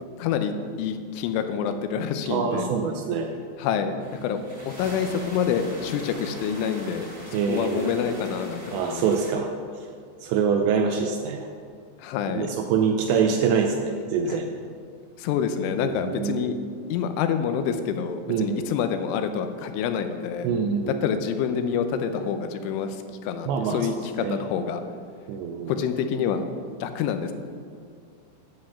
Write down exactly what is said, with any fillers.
かなりいい金額もらってるらしいんで。あ、そうなんですね。はい、だからお互いそこまで執着していないんで、そこは揉めないかな。ああ、そうですか。それは羨ましいですね。はい。そこに期待してないですね、全然。そうですね。なんか別に今あるものですけど、別にいつまでもあるとは限らないので、うん、だったら自分で身を立てた方が自分は好きかなって、まあまあそういう生き方の方が個人的には楽なんです。